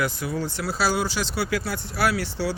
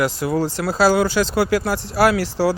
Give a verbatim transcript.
Вулиця Михайла Грушевського, п'ятнадцять А, місто Одеса.